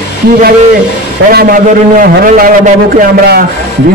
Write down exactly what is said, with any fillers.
কিভাবে পরম আদরণীয় হরলাল বাবুকে আমরা